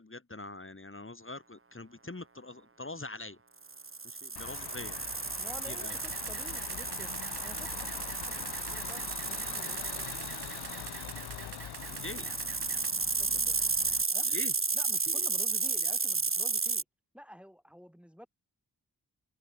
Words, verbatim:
بجد انا يعني انا وانا صغير كانوا بيتم الطرازي عليا، ماشي دراسه فيا. لا لا انا كنت طبيعي جدا، انا كنت ليه؟ ليه؟ لا مش كنا بنرازي فيه، العيال كانت بترازي فيه. لا هو هو بالنسبه